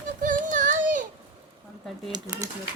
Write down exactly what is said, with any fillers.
one thirty eight rupees